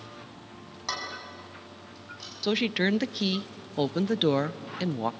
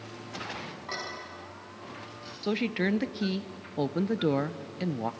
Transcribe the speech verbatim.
So she turned the key, opened the door, and walked